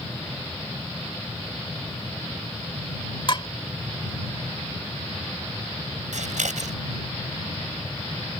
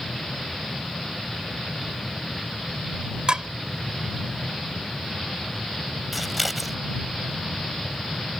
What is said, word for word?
(no speech)